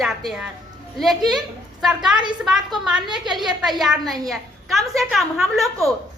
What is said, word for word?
जाते हैं, लेकिन सरकार इस बात को मानने के लिए तैयार नहीं है। कम से कम हम लोग को